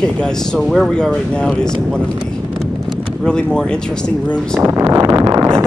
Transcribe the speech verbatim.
Okay guys, so where we are right now is in one of the really more interesting rooms in